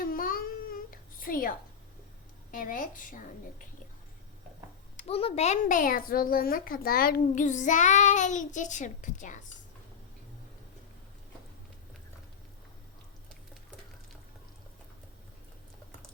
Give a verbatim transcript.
limon suyu. Evet, şu an dökülüyor. Bunu bembeyaz olana kadar güzelce çırpacağız.